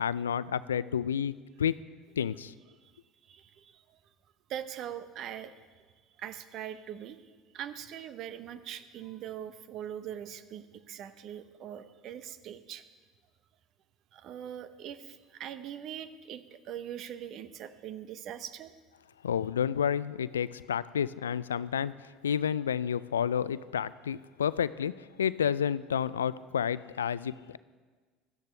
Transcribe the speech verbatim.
I'm not afraid to we tweak things. That's how I aspire to be. I'm still very much in the follow the recipe exactly or else stage. Uh, if I deviate, it uh, usually ends up in disaster. Oh, don't worry, it takes practice, and sometimes, even when you follow it practi- perfectly, it doesn't turn out quite as you